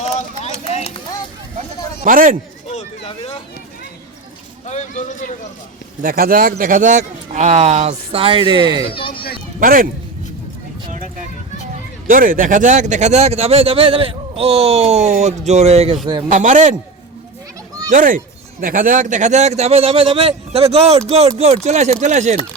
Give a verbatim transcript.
মারেন, দেখা যাক দেখা যাক। সাইডে মারেন, জোরে দেখা যাক দেখা যাক। যাবে যাবে যাবে। ও জোরে গেছে। মারেন জোরে, দেখা যাক দেখা যাক। যাবে যাবে যাবে যাবে। Good good good. চলে আসেন চলে আসেন।